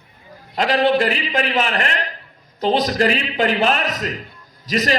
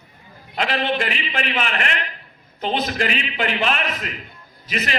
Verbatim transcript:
अगर वो गरीब परिवार है तो उस गरीब परिवार से जिसे